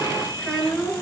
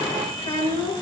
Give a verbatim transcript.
Hello